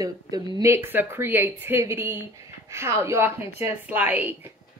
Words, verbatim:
the, the mix of creativity, how y'all can just like